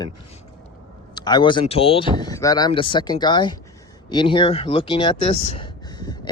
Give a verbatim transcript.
I wasn't told that I'm the second guy in here looking at this.